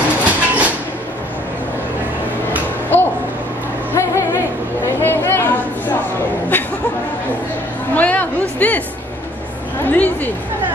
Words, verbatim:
어! Hey, hey, hey! Hey, hey, hey! 뭐야? Who's this? Lizzie!